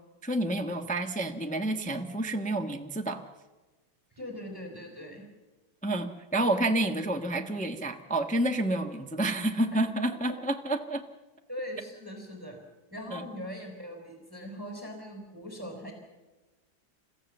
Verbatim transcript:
说你们有没有发现里面那个前夫是没有名字的？对对对对对。嗯，然后我看电影的时候我就还注意了一下，哦，真的是没有名字的。对，是的，是的。然后女嗯儿也没有名字，然后像那个鼓手，他